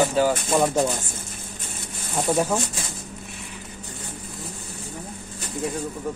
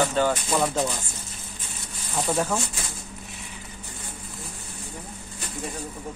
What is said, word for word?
কলার দেওয়া আছে। হাতা দেখাও।